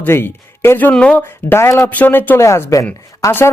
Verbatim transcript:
যেই এর জন্য ডায়াল অপশনে চলে আসবেন। আসার